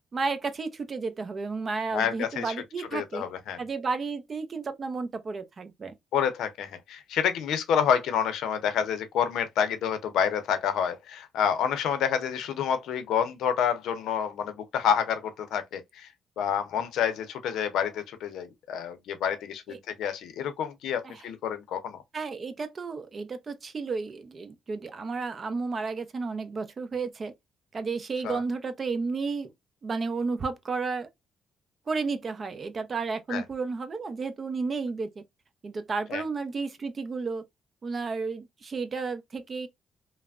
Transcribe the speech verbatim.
মায়ের কাছেই ছুটে যেতে হবে এবং মায়া মায়ের যেহেতু কাছেই ছুট বাড়িতেই ছুটে যেতে থাকে, হবে। হ্যাঁ। কাজেই বাড়িতেই কিন্তু আপনার মনটা পড়ে থাকবে। পড়ে থাকে, হ্যাঁ। সেটা কি মিস করা হয় কিনা অনেক সময় দেখা যায় যে কর্মের তাগিদে হয়তো বাইরে থাকা হয়। আ অনেক সময় দেখা যায় যে শুধুমাত্র এই গন্ধটার জন্য মানে বুকটা হাহাকার করতে থাকে। বা মন চায় যে ছুটে যাই, বাড়িতে ছুটে যাই। আ গিয়ে বাড়িতে কিছুদিন এ থেকে আসি। এরকম কি আপনি ফিল করেন কখনো? হ্যাঁ, এটা তো এটা তো ছিলই। যে যদি আমার আম্মু মারা গেছেন অনেক বছর হয়েছে। কাজেই সেই আচ্ছা, গন্ধটা তো এমনিই মানে অনুভব করা করে নিতে হয়। এটা তো আর এখন হ্যাঁ, পূরণ হবে না। যেহেতু উনি নেই বেঁচে। কিন্তু তারপরেও হ্যাঁ, উনার যেই স্মৃতিগুলো, উনার সেটা থেকে